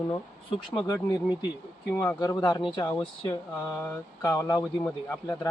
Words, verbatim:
सूक्ष्म गट निर्मिती किंवा गर्भधारणेच्या अवश्य कालावधीमध्ये आपल्या